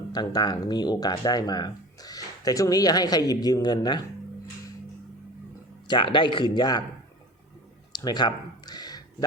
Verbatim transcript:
ต่างๆมีโอกาสได้มาแต่ช่วงนี้อย่าให้ใครหยิบยืมเงินนะจะได้คืนยากนะครับ